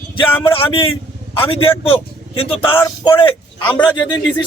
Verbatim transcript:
যে আমরা আমি আমি দেখব, কিন্তু তারপরে আমরা যেদিন ডিসি